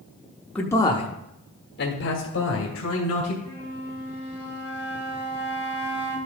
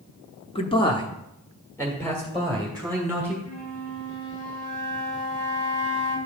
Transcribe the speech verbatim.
Goodbye, and passed by, trying not to...